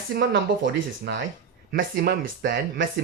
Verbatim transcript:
Maximum number for this is nine. Maximum is ten. Maximum